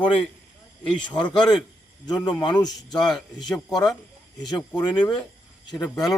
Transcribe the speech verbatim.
পরে এই সরকারের জন্য মানুষ যা হিসেব করার হিসেব করে নেবে, সেটা ব্যালট